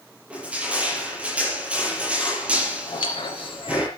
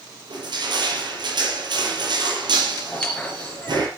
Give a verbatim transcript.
(no speech)